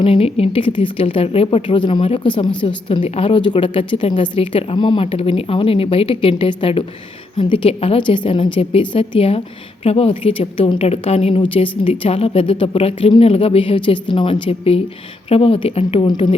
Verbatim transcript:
నేను ఇంటికి తీసుకెళ్తాడు. రేపటి రోజున మరొక సమస్య వస్తుంది. ఆ రోజు కూడా ఖచ్చితంగా శ్రీకర్ అమ్మ మాటలు విని అవనిని బయటకు గెంటేస్తాడు. అందుకే అలా చేశానని చెప్పి సత్య ప్రభావతికి చెప్తూ ఉంటాడు. కానీ నువ్వు చేసింది చాలా పెద్ద తప్పురా, క్రిమినల్గా బిహేవ్ చేస్తున్నావు అని చెప్పి ప్రభావతి అంటూ ఉంటుంది.